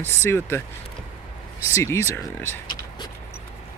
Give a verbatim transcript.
Let's see what the C Ds are. There's